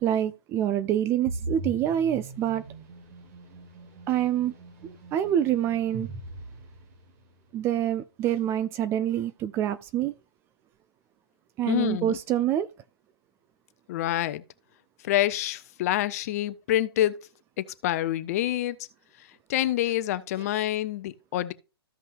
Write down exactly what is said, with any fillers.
Like you're a daily necessity, yeah, yes, but I'm I will remind them their mind suddenly to grabs me and Mm, imposter milk. right. Fresh, flashy, printed expiry dates. ten days after mine, the audit.